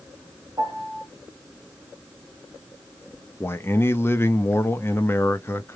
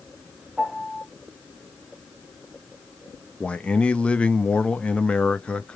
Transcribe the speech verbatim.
Why any living mortal in America